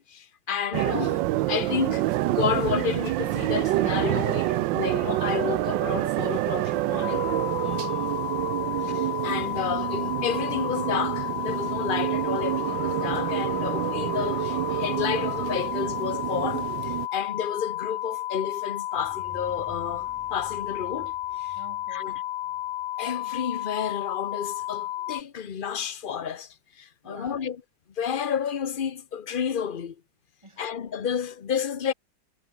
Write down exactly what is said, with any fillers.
And you know, I think God wanted me to see that scenario where, like, you know, I woke up around four o'clock in the morning, and uh, it- everything was dark. There was no light at all. Everything was dark, and only the headlight of the vehicles was on. And there was a group of elephants passing the uh, passing the road, Okay. and everywhere around is a thick, lush forest. You know, Wow. like wherever you see, it's trees only. And this this is like